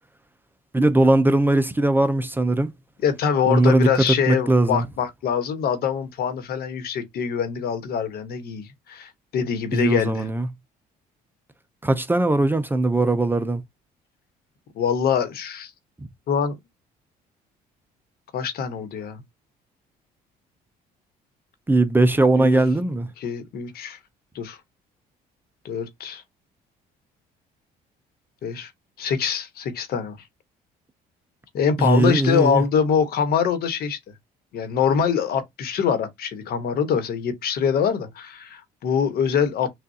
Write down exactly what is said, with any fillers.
Bir de dolandırılma riski de varmış sanırım. Ya tabii orada Onlara biraz dikkat şeye etmek lazım. bakmak lazım da adamın puanı falan yüksek diye güvendik aldık harbiden de iyi. Dediği gibi de İyi o geldi. zaman ya. Kaç tane var hocam sende bu arabalardan? Valla şu an kaç tane oldu ya? Bir beşe ona Bir, geldin mi? iki, üç, dur. Dört, beş, sekiz. Sekiz tane var. En pahalı da İyi işte o iyi. aldığım o Camaro da şey işte. Yani normal altmış tür var altmış yedi. Camaro da mesela yetmiş liraya da var da. Bu özel